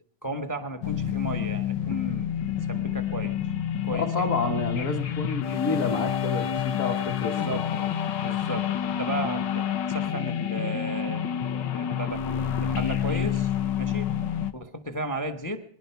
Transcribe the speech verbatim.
القوام بتاعها ما يكونش فيه ميه، يعني تكون مسبكه كويس اه كويس يعني. طبعا، يعني لازم تكون تقيلة معاك كده عشان تعرف تفرشها. بالظبط. انت بقى هتسخن ال البتاع ده الحله كويس، ماشي، وتحط فيها معلقه زيت،